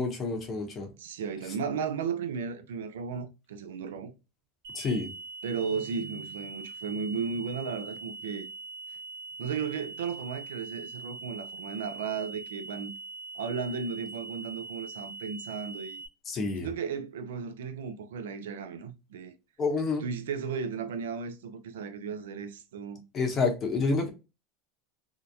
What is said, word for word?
Mucho, mucho, mucho. Sí, ahorita. Más, más, más la primera, el primer robo, ¿no? Que el segundo robo. Sí. Pero sí, me gustó también mucho. Fue muy, muy, muy buena, la verdad. Como que. No sé, creo que toda la forma de crear ese, ese robo, como la forma de narrar, de que van hablando y al mismo tiempo van contando cómo lo estaban pensando. Y. Sí. Creo que el, el profesor tiene como un poco de Light Yagami, ¿no? De. Oh, uh, tú hiciste eso, yo tenía planeado esto porque sabía que tú ibas a hacer esto. Exacto. Yo siento